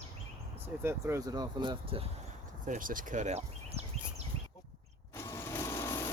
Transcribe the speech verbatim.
Let's see if that throws it off enough to finish this cut out.